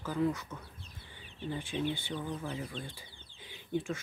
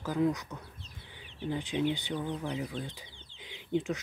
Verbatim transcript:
кормушку, иначе они все вываливают. Не то